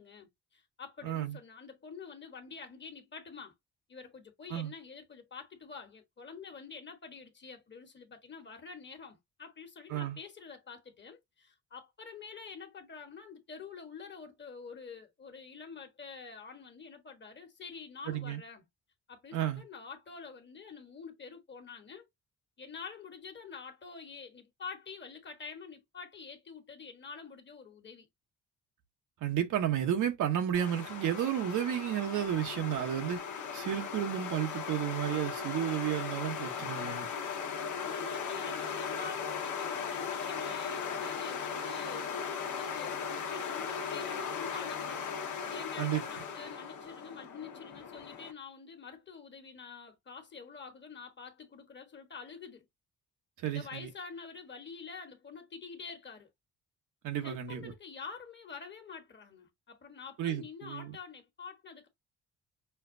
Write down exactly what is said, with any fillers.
அப்படின்னு ம். சொன்னா. அந்த பொண்ணு வந்து "வண்டிய அங்கேயே நிப்பாட்டுமா! இவர கொஞ்சம் போய் ம். என்ன ஏதுன்னு கொஞ்சம் பார்த்துட்டு வா! என் குழந்தை வந்து என்ன பண்ணிடுச்சு?" அப்படின்னு சொல்லி பார்த்தீங்கன்னா, "வர்ற நேரம்" அப்படின்னு சொல்லி நான் ம். பேசுறத பார்த்துட்டு, அப்புறமேல என்ன பண்றாங்கன்னா, அந்த தெருவுல உள்ளார ஒருத்த ஒரு ஒரு இளம்பட்ட ஆண் வந்து என்ன பண்றாரு, "சரி நானும் சரிங்க. வர்றேன்." அப்படின்னு ஆ. சொல்லிட்டு அந்த ஆட்டோல வந்து அந்த மூணு பேரும் போனாங்க. என்னால முடிஞ்சது அந்த ஆட்டோ ஏ நிப்பாட்டி வலுக்கட்டாயமா நிப்பாட்டி ஏத்தி விட்டது என்னால முடிஞ்ச ஒரு உதவி. கண்டிப்பா நம்ம எதுவுமே பண்ண முடியாம இருக்கு. ஏதோ ஒரு உதவிங்கிறது அது விஷயம் தான். அது வந்து "சிரிப்பிருந்தும் பல்குக்கு உதவுற" மாரி அது சிறு உதவியா இருந்தாலும் பிரச்சனை இல்லங்க. அந்த உதவி எனக்கு எல்லாருக்கும் கிடைக்கணும்னு என்ன வந்து வந்து விருப்பம் இருக்குங்க. நமக்கு என்னமோ இருந்தாலும், "ஏங்க நான் கண்டிப்பா. தப்பு மன்னிச்சுடுங்க, மன்னிச்சுடுங்கன்னு" சொல்லிட்டு நான் வந்து மருத்துவ உதவி நான் காசு எவ்வளோ ஆகுதோ நான் பார்த்து குடுக்குறேன்னு சொல்லிட்டு அழுகுது. சரி, இந்த சரி. வயசானவரு வலியில அந்த பொண்ண திட்டிக்கிட்டே இருக்காரு. கண்டிப்பா, ஹெல்ப் கண்டிப்பா. பண்றதுக்கு யாருமே வரவே மாட்றாங்க. அப்புறம் நான் போய் புரியுது, நின்னு புரியுது. ஆட்டோ நிப்பாட்னதுக்கு